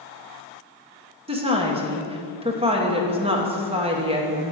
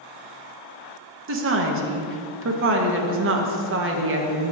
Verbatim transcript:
society, provided it was not society as we